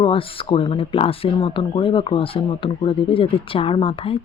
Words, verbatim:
cross করে, মানে প্লাসের মতন করে বা ক্রসের মতন করে দেবে, যাতে চার মাথায়